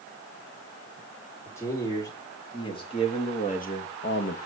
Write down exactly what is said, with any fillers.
ten years he has given the ledger on the